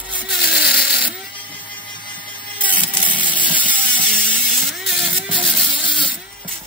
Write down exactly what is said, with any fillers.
(no speech)